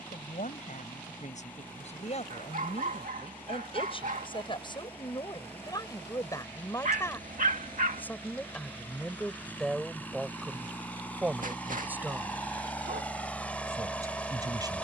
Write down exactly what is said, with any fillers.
The one hand raising fingers to the other, and immediately an itching set up so annoying that I had to abandon my task. Suddenly I remembered Bell Balcombe, formerly Ruth's dog. Thought, intuition.